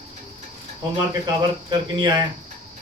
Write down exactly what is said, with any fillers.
homework cover करके नहीं आए,